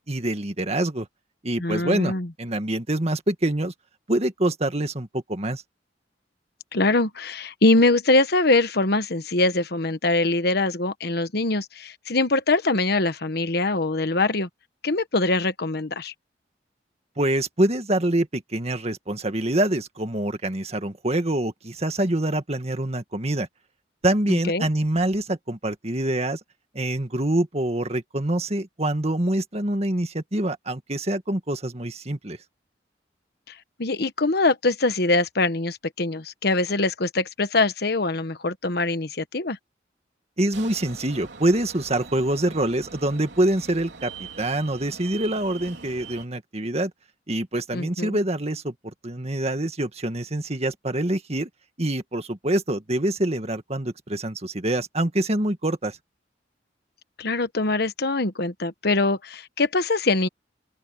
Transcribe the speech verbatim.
y de liderazgo. Y pues bueno, Mm. en ambientes más pequeños puede costarles un poco más. Claro. Y me gustaría saber formas sencillas de fomentar el liderazgo en los niños, sin importar el tamaño de la familia o del barrio. ¿Qué me podrías recomendar? Pues puedes darle pequeñas responsabilidades, como organizar un juego o quizás ayudar a planear una comida. También Ok. animales a compartir ideas en grupo o reconoce cuando muestran una iniciativa, aunque sea con cosas muy simples. Oye, ¿y cómo adapto estas ideas para niños pequeños, que a veces les cuesta expresarse o a lo mejor tomar iniciativa? Es muy sencillo, puedes usar juegos de roles donde pueden ser el capitán o decidir la orden que de una actividad, y pues también Ujú. sirve darles oportunidades y opciones sencillas para elegir y por supuesto, debes celebrar cuando expresan sus ideas, aunque sean muy cortas. Claro, tomar esto en cuenta, pero ¿qué pasa si el niño